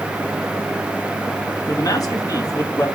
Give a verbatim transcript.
with master keys, with